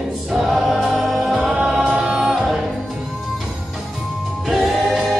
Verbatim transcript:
inside.